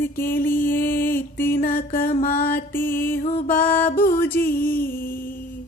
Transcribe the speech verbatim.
के लिए इतना कमाती हूँ बाबूजी,